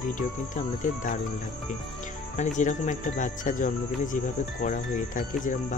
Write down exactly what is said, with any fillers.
Video কিন্তু আপনাদের দারুণ লাগবে। মানে যেরকম একটা বাচ্চার জন্মদিনে যেভাবে করা হয়ে থাকে, যেরকম